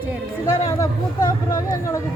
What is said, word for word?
சரி சிலர் அதை பூத்த பிறகு எங்களுக்கு